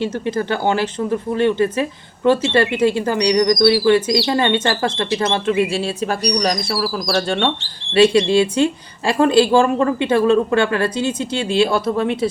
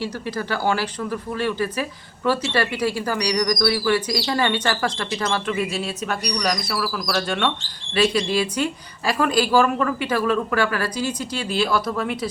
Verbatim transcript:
কিন্তু পিঠাটা অনেক সুন্দর ফুলে উঠেছে। প্রতিটা পিঠাই কিন্তু আমি এইভাবে তৈরি করেছি। এখানে আমি চার পাঁচটা পিঠা মাত্র ভেজে নিয়েছি, বাকিগুলো আমি সংরক্ষণ করার জন্য রেখে দিয়েছি। এখন এই গরম গরম পিঠাগুলোর উপরে আপনারা চিনি ছিটিয়ে দিয়ে অথবা মিঠে